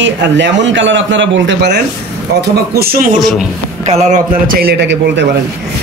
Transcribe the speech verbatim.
Lemon colour আপনারা বলতে পারেন, অথবা কুসুম হলুদ কালারও আপনারা চাইলে এটাকে বলতে পারেন।